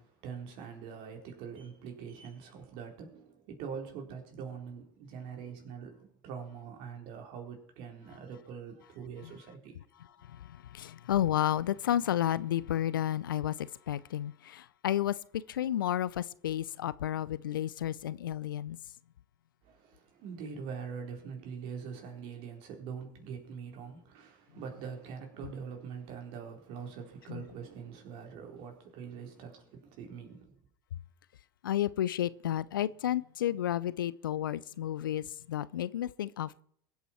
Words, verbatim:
and the ethical implications of that. It also touched on generational trauma and uh, how it can ripple through a society. Oh wow, that sounds a lot deeper than I was expecting. I was picturing more of a space opera with lasers and aliens. There were definitely lasers and aliens, don't get me wrong, but the character development and the philosophical questions were what really stuck with me. I appreciate that. I tend to gravitate towards movies that make me think of